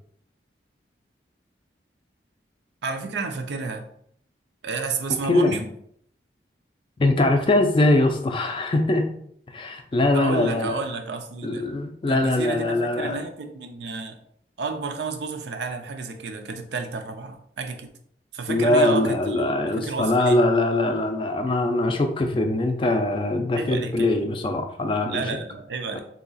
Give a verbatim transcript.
على فكرة أنا فاكرها. آه، بس اسمها فاكرها؟ بونيو. انت عرفتها ازاي يا اسطى؟ لا لا أقول لا لك لا أقول لك أصل لا لا الجزيرة لا دي أنا لا لا فاكر إنها لا. كانت من آه، أكبر خمس جزر في العالم، حاجة زي كده، كانت التالتة الرابعة حاجة كده. ففاكر إن هي لا أه كانت لا ال- لا يا فاكر اسطى، الوصفة لا لا دي. لا لا لا لا، انا انا اشك في ان انت ده عيب فير عليك، بلاي عيب. بصراحة، لا لا لا لا اشك. عيب عليك.